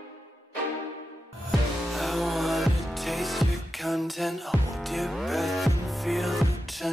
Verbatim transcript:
I wanna taste your content, hold your breath and feel the